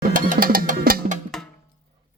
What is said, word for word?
(no speech)